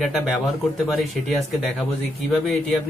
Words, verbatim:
data ব্যবহার করতে পারি সেটি আজকে দেখাবো যে কিভাবে এটি আপনি